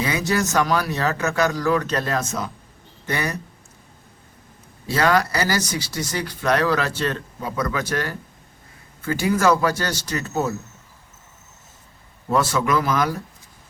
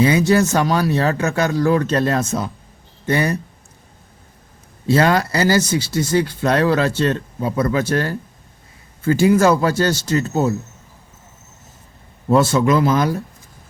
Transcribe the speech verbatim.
हें जें सामान ह्या ट्रकार लोड केलें आसा तें ह्या N H sixty six फ्लायओवराचेर वापरपाचें, fitting जावपाचें स्ट्रीट पोल हो सगळो माल